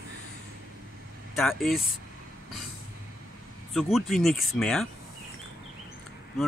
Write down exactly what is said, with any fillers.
Da ist so gut wie nichts mehr.